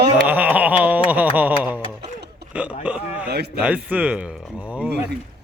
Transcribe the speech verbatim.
나이스. 나이스. 어.